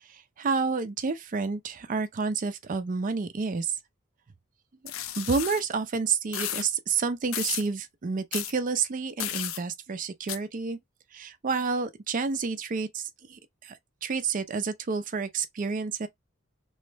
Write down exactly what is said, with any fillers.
how different our concept of money is. Boomers often see it as something to save meticulously and invest for security, while Gen Z treats treats it as a tool for experiences